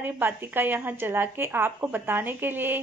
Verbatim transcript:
सारी बातें का यहाँ जला के आपको बताने के लिए